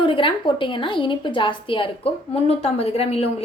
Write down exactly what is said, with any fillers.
நூறு கிராம் போட்டிங்கன்னா இனிப்பு ஜாஸ்தியாக இருக்கும். முந்நூற்றம்பது கிராம் இல்லை உங்களுக்கு